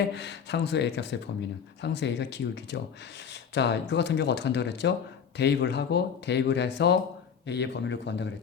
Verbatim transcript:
상수 A값의 범위는 상수 A가 기울기죠. 자, 이거 같은 경우 어떻게 한다고 그랬죠? 대입을 하고 대입을 해서 A의 범위를 구한다고 그랬죠.